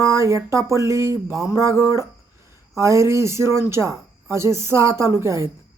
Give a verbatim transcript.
एटापल्ली, भामरागड, अहेरी, सिरोंचा असे सहा तालुके आहेत.